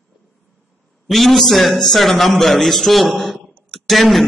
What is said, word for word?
We use a certain number, we store ten in